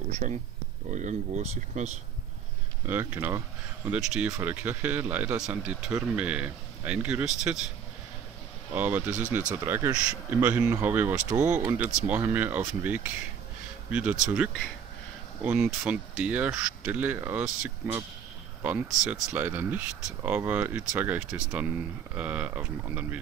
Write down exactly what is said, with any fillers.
Anschauen, da irgendwo sieht man es. Ja, genau. Und jetzt stehe ich vor der Kirche. Leider sind die Türme eingerüstet. Aber das ist nicht so tragisch. Immerhin habe ich was da und jetzt mache ich mich auf den Weg wieder zurück. Und von der Stelle aus sieht man Banz jetzt leider nicht, aber ich zeige euch das dann äh, auf dem anderen Video.